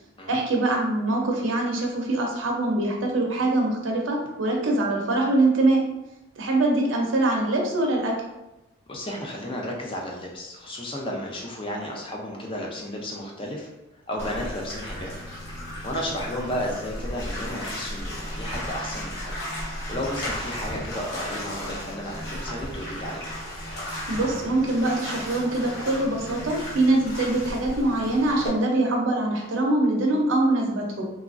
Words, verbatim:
احكِ بقى عن موقف يعني شافوا فيه أصحابهم بيحتفلوا بحاجة مختلفة وركّز على الفرح والانتماء. تحب أدّيك أمثلة عن اللبس والّا الأكل؟ بُصّي، إحنا خلّينا نركّز على اللبس، خصوصًا لمّا يشوفوا يعني أصحابهم كده لابسين لبس مختلف أو بنات لابسين حجاب، وأنا أشرح لهم بقى إزاي كده من غير ما يحسّوا إن في حد أحسن من حد، ولو مثلًا في حاجة كده قريبة نقدر نتكلم عن اللبس يا ريت تقولي لي عليها. بُص، ممكن بقى تشرح لهم كده بكل بساطة في ناس بتلبس حاجات معيّنة عشان ده بيعبّر عن احترامهم لدينهم أو مناسباتهم.